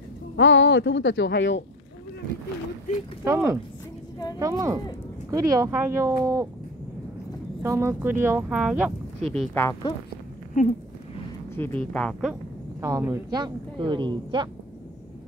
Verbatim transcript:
ああ、トムたちおはよう。トム、トム、クリおはよう。トムクリおはよう。ちびたくん、ちびたくん、トムちゃん、クリちゃん。